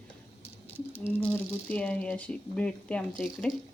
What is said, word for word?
घरगुती आहे अशी भेटते आमच्या इकडे.